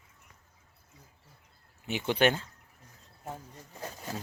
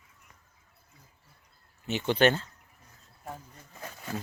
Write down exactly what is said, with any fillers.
एकच आहे ना.